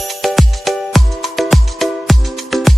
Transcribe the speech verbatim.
(no speech)